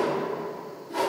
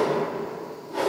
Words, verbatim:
(no speech)